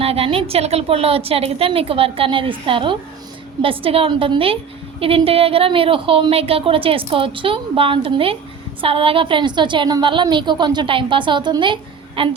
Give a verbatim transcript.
కానీ చిలకలపూడిలో వచ్చి అడిగితే మీకు వర్క్ అనేది ఇస్తారు, బెస్ట్గా ఉంటుంది. ఇది ఇంటి దగ్గర మీరు హోమ్ మేక్గా కూడా చేసుకోవచ్చు, బాగుంటుంది. సరదాగా ఫ్రెండ్స్తో చేయడం వల్ల మీకు కొంచెం టైంపాస్ అవుతుంది.